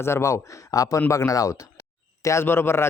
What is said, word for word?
बाजारभाव आपण बघणार आहोत. त्याचबरोबर